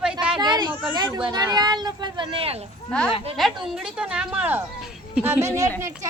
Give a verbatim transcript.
ડુંગળી તો ના મળે અમે નેટ નેટ